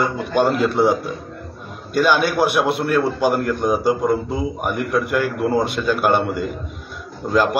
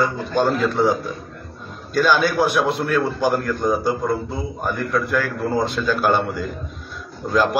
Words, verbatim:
उत्पादन घेतलं जातं. गेल्या अनेक वर्षापासून हे उत्पादन घेतलं जातं, परंतु अलीकडच्या एक दोन वर्षाच्या काळामध्ये व्यापार